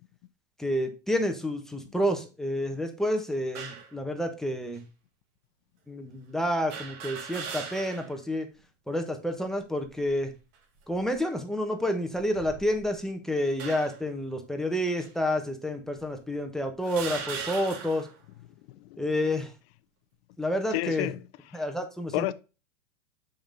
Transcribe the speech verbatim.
que tiene su, sus pros. Eh, después, eh, la verdad que da como que cierta pena por, sí, por estas personas, porque, como mencionas, uno no puede ni salir a la tienda sin que ya estén los periodistas, estén personas pidiéndote autógrafos, fotos. Eh, la verdad sí, que sí. Al rato uno siempre...